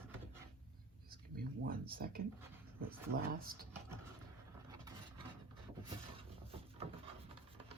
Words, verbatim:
Just give me one second. This last